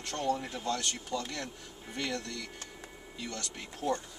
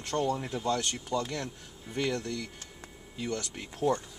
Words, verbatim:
control any device you plug in via the U S B port.